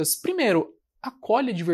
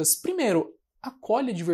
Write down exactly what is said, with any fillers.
Primeiro, acolhe a diversidade.